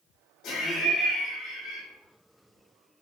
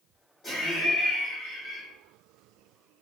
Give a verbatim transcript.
(no speech)